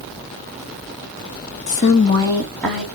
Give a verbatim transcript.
some way I